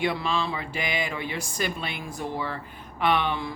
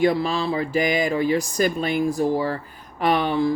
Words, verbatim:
your mom or dad or your siblings or um,